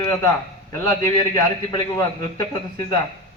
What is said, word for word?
ಎಲ್ಲ ದೇವಿಯರಿಗೆ ಆರತಿ ಬೆಳಗುವ ನೃತ್ಯ ಪ್ರದರ್ಶಿಸಿದ